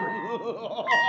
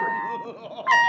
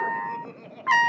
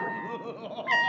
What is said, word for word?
(no speech)